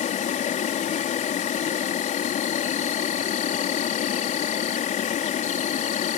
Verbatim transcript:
(no speech)